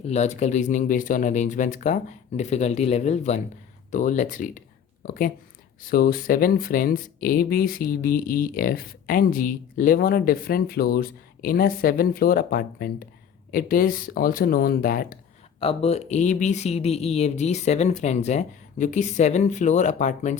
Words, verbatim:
Logical reasoning based on arrangements का difficulty level one. तो let's read. Okay, so seven friends A, B, C, D, E, F and G live on a different floors in a seven floor apartment. It is also known that अब A, B, C, D, E, F, G seven friends हैं जो कि seven floor apartment